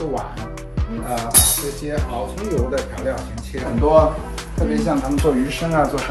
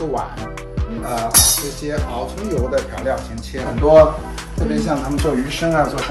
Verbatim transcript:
碗，呃，这些熬成油的调料先切很多，特别像他们做鱼生啊，做什